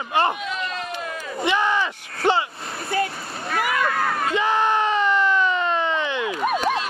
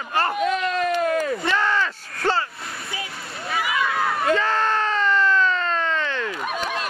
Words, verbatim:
Oh! Yay! Yes! Look! Yay!